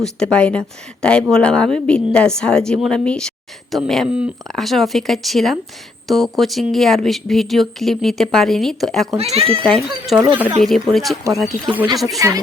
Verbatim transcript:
বুঝতে পারি না। তাই বললাম আমি বিন্দাস সারা জীবন আমি। তো ম্যাম আসার অপেক্ষায় ছিলাম, তো কোচিং গিয়ে আর ভিডিও ক্লিপ নিতে পারিনি। তো এখন ছুটির টাইম, চলো আমরা বেরিয়ে পড়েছি, কথা কি কি বলছি সব শোনো।